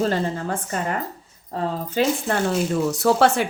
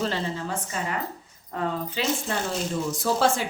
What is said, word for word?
ನನ್ನ ನಮಸ್ಕಾರ ಫ್ರೆಂಡ್ಸ್, ನಾನು ಇದು ಸೋಫಾ ಸೆಟ್